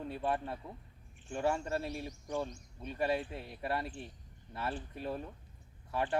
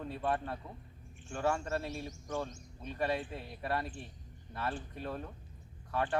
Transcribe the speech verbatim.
నివారణకు క్లోరాంత్రనిలిప్రోల్ గుళికలైతే ఎకరానికి నాలుగు కిలోలు, కాటా